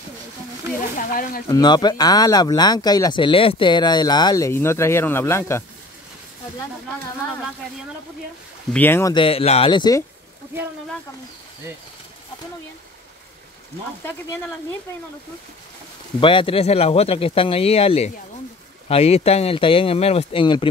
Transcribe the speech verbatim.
Sí, la lavaron al no, pero, ah, la blanca y la celeste era de la Ale y no trajeron la blanca. La blanca, la blanca, no, la blanca, ¿ya no la pusieron? Bien, donde la Ale sí. ¿Pusieron la blanca? Sí. ¿A qué no viene? No. Hasta que vienen las limpias y no los usan. Vaya a traerse las otras que están ahí, Ale. ¿Y a dónde? Ahí está en el taller en el, en el primer.